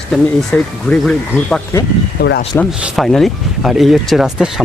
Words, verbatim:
আমি এই সাইড ঘুরে ঘুরে ঘুরপাক খেয়ে এবারে আসলাম ফাইনালি। আর এই হচ্ছে রাস্তার